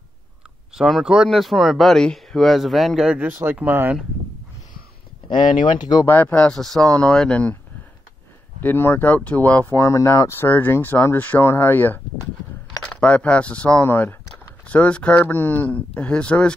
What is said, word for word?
So I'm recording this for my buddy who has a Vanguard just like mine. And he went to go bypass a solenoid and didn't work out too well for him, and now it's surging. So I'm just showing how you bypass a solenoid. So his carbon, his, so his